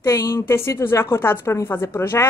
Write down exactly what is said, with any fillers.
Tem tecidos já cortados pra mim fazer projeto.